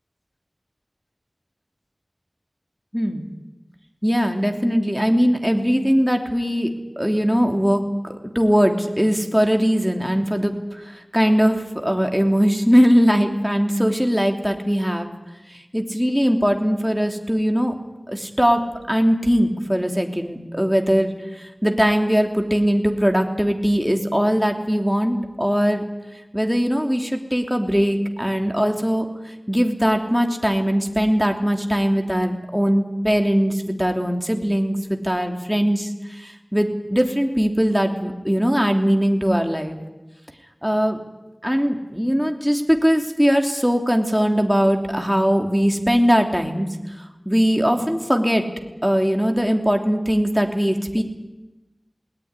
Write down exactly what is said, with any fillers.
Hmm. Yeah, definitely. I mean, everything that we, uh, you know, work towards is for a reason and for the kind of uh, emotional life and social life that we have. It's really important for us to, you know, stop and think for a second uh, whether the time we are putting into productivity is all that we want, or whether, you know, we should take a break and also give that much time and spend that much time with our own parents, with our own siblings, with our friends, with different people that, you know, add meaning to our life. uh, and you know, just because we are so concerned about how we spend our times, we often forget, uh, you know, the important things that we expe-